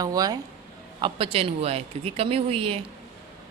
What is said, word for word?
हुआ है, अपचन हुआ है क्योंकि कमी हुई है।